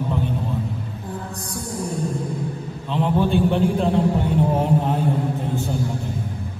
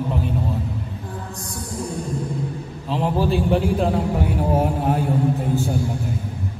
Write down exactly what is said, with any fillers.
Panginoon. Ang mabuting balita ng Panginoon ayon kay San Mateo.